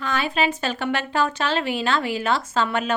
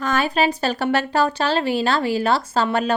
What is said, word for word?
Hi friends, welcome back to our channel veena vlogs. సమ్మర్లో